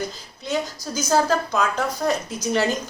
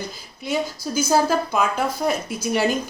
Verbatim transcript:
Clear? So these are the part of uh, teaching learning